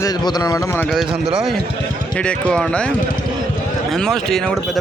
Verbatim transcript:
చచ్చిపోతున్నాను అనమాట మన గదే సందులో. ఇటు ఎక్కువ ఉన్నాయి ఆల్మోస్ట్. ఈయన కూడా పెద్ద